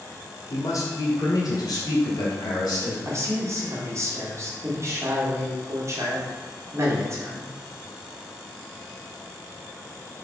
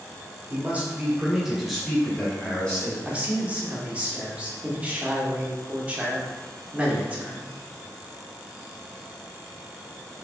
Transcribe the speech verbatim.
He must be permitted to speak with her, Paris, and I've seen him sit on these steps. Then he shy away, poor child, many a time.